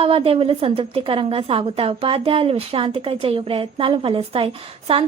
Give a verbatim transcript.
లావాదేవీలు సంతృప్తికరంగా సాగుతాయి. ఉపాధ్యాయులు విశ్రాంతికై చేయు ప్రయత్నాలు ఫలిస్తాయి.